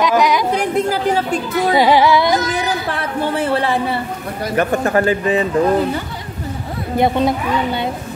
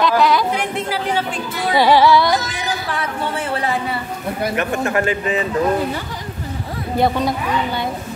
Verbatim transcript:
Trending natin na picture. Meron pa at mamaya wala na. Dapat naka-live na yan doon. Hindi ako nag-live.